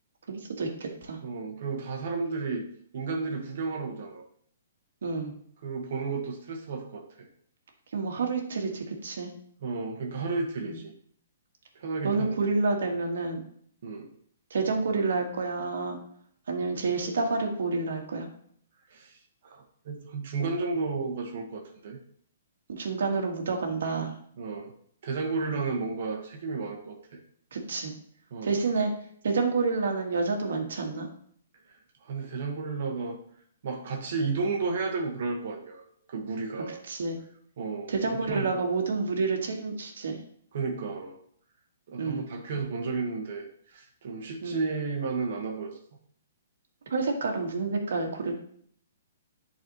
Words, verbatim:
그럴 수도 있겠다. 어, 그리고 다 사람들이, 인간들이 구경하러 오잖아. 응. 그거 보는 것도 스트레스 받을 것 같아. 그냥 뭐 하루 이틀이지, 그치? 어, 그러니까 하루 이틀이지. 편하게. 너는 편... 고릴라 되면은 응. 대전 고릴라 할 거야? 아니면 제일 시다바리 고릴라 할 거야? 중간 정도가 좋을 것 같은데? 중간으로 묻어간다. 어, 대전 고릴라는 뭔가 책임이 많을 것 같아. 그치. 어. 대신에 대전 고릴라는 여자도 많지 않나? 아, 근데 대전 고릴라가 막 같이 이동도 해야 되고 그럴 거 아니야. 그 무리가. 그치. 어, 대전 고릴라가 음. 모든 무리를 책임지지. 그러니까. 나도 음. 한번 다큐에서 본 적 있는데 좀 쉽지만은 음. 않아 보였어. 털 색깔은 무슨 색깔 고릴